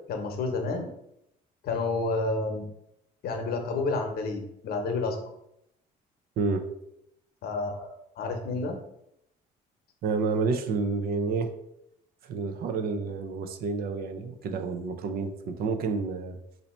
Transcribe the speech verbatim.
كان مشهور زمان، كانوا آه، يعني بيلقبوه بالعندليب بالعندليب الأسمر. امم فعارف مين ده؟ انا ماليش في ال- يعني ايه في الحوار الممثلين أوي يعني وكده والمطربين، فانت ممكن